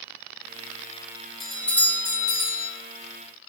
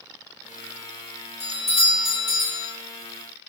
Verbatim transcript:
(no speech)